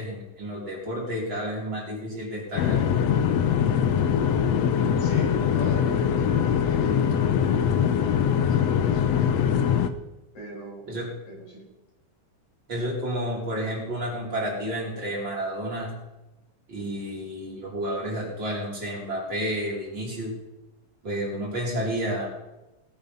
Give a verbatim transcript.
en los deportes cada vez es más difícil destacar. Sí. Pero, eso, pero sí. Eso es como, por ejemplo, una comparativa entre Maradona y los jugadores actuales, no sé, Mbappé, Vinicius. Pues uno pensaría,